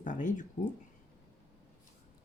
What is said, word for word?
Pareil du coup.